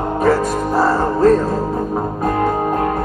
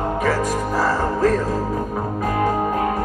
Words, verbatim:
Against my will.